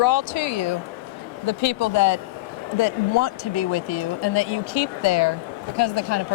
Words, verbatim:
Draw to you the people that that want to be with you and that you keep there because of the kind of person